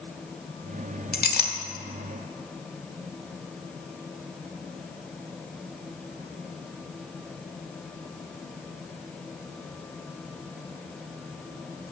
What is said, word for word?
(no speech)